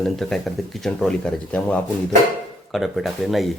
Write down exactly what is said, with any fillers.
नंतर काय करतात किचन ट्रॉली करायची, त्यामुळे आपण इथं कडापे टाकले नाही.